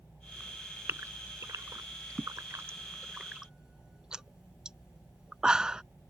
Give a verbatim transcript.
(no speech)